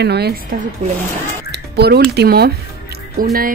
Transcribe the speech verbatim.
Bueno, esta suculenta. Por último, una de